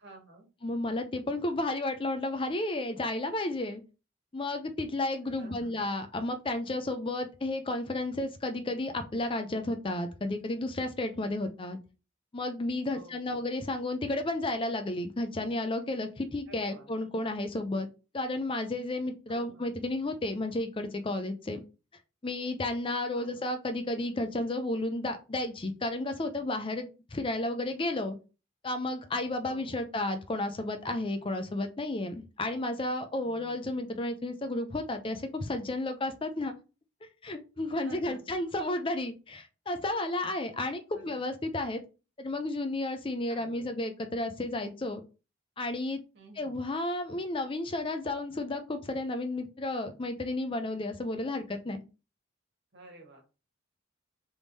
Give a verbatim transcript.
हां, हां. मग मला ते पण खूप भारी वाटलं. म्हटलं भारी आहे, जायला पाहिजे. मग तिथला एक ग्रुप हां, हां. बनला. मग त्यांच्यासोबत हे कॉन्फरन्सेस कधी-कधी आपल्या राज्यात होतात, कधी-कधी दुसऱ्या स्टेटमध्ये होतात. मग मी हो. घरच्यांना वगैरे सांगून तिकडे पण जायला लागली. घरच्यांनी अलाऊ केलं, की ठीक अरे आहे, वाह! कोण-कोण आहे सोबत. कारण माझे जे हां, हां. मित्र-मैत्रिणी होते म्हणजे इकडचे कॉलेजचे, मी त्यांना रोज हां, हां. असा कधी-कधी घरच्यांजवळ बोलून दा द्यायची. कारण कसं होतं बाहेर फिरायला वगैरे गेलो, का मग आई-बाबा हो. विचारतात, कोणासोबत आहे, कोणासोबत नाहीये. आणि माझा ओव्हरऑल जो मित्र-मैत्रिणींचा ग्रुप होता, ते असे खूप सज्जन लोकं असतात ना, म्हणजे घरच्यांसमोर तरी, तसा वाला आहे आणि खूप हां, हां. व्यवस्थित आहेत. तर मग ज्युनियर, सीनियर हां, आम्ही हां. सगळे एकत्र असे जायचो आणि हं, हं. तेव्हा मी नवीन शहरात जाऊन सुद्धा खूप सारे नवीन मित्र-मैत्रिणी बनवले, असं बोलायला हरकत नाही. अरे वाह!